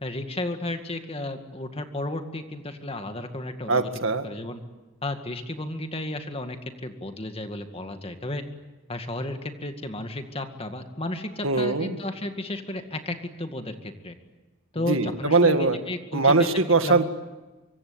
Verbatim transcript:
আ রিক্সায় ওঠার যে আ ওঠার পরবর্তী কিন্তু আসলে আলাদা রকমের একটা অনুভূতি আচ্ছা। কাজ করে। যেমন আ দৃষ্টিভঙ্গিটাই আসলে অনেক ক্ষেত্রে বদলে যায় বলে বলা যায়। তবে আ শহরের ক্ষেত্রে যে মানসিক চাপটা বা মানসিক চাপটা হুম। কিন্তু আসলে বিশেষ করে একাকিত্ব বোধের ক্ষেত্রে। তো জি, যখন তার মানে আসলে মা নিজেকে খুঁজে বের মানসিক করতে গেলাম অশান